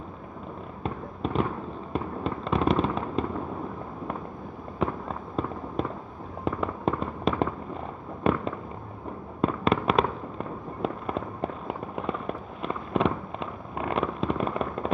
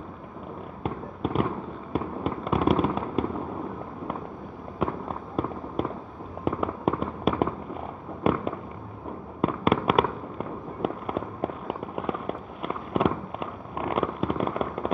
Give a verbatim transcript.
(no speech)